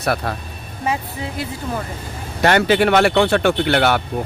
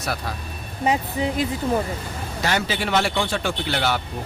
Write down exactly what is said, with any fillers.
था maths easy tomorrow. Time taken वाले कौन सा टॉपिक लगा आपको?